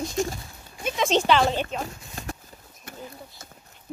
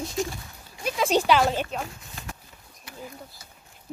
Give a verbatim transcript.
Nyt on siis talvet jo.